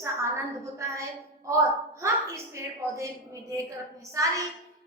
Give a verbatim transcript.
आनंद होता है और हम इस पेड़ पौधे में देकर अपनी सारी